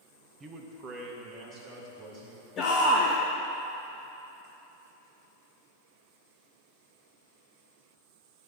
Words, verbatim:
He would pray and ask God's blessing. God!